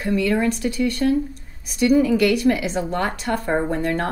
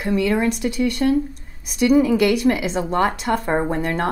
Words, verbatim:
commuter institution, student engagement is a lot tougher when they're not